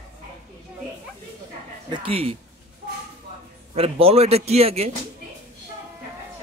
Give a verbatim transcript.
কি আরে বলো এটা কি আগে?